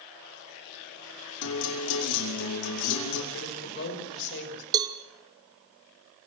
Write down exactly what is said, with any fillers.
Wonen gezegend.